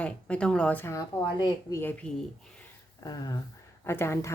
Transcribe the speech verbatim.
ไม่ต้องรอช้าเพราะว่าเลข วี ไอ พี เอ่ออาจารย์ท